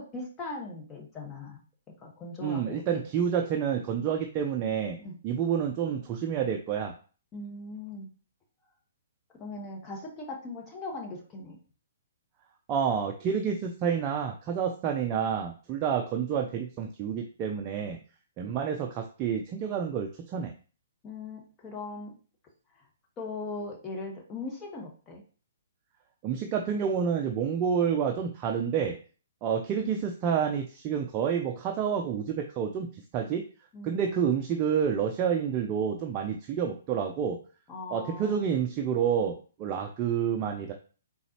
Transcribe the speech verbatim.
비슷한 데 있잖아. 그러니까 음 건조하고 일단 기후 자체는 건조하기 때문에 음. 이 부분은 좀 조심해야 될 거야. 음. 그러면은 가습기 같은 걸 챙겨가는 게 좋겠네. 어, 키르기스스탄이나 카자흐스탄이나 둘 다 건조한 대륙성 기후이기 때문에 웬만해서 가습기 챙겨가는 걸 추천해. 음, 그럼 또 예를 들어 음식은 어때? 음식 같은 경우는 이제 몽골과 좀 다른데, 어, 키르기스스탄이 주식은 거의 뭐 카자흐하고 우즈벡하고 좀 비슷하지? 음. 근데 그 음식을 러시아인들도 좀 많이 즐겨 먹더라고. 어, 어, 대표적인 음식으로 뭐 라그만이라